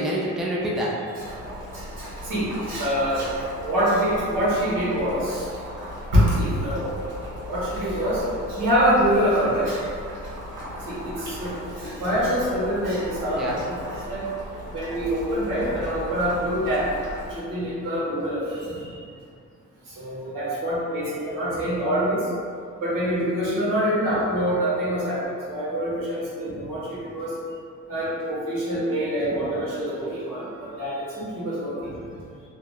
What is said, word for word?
Can you, can you repeat that? See, uh, what she what she did was, see, uh, what she did was, we have a Google account. See, it's why I was Google Pay. Yeah. When we open right, and open our blue tab, should be linked to our Google account. So that's what basically I'm not saying always, but when you because she was not able to upload, nothing was happening. So I wanted to share screen. What she did was her official mail and whatever she was working on, that itself she was working.